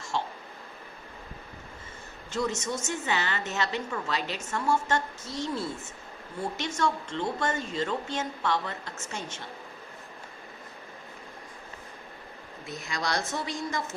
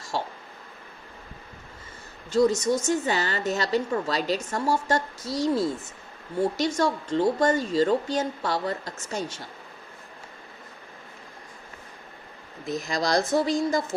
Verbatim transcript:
How? जो resources हैं, they have been provided some of the key means, motives of global European power expansion. They have also been the